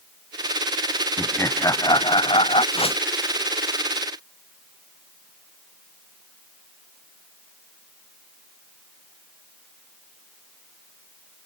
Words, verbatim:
(no speech)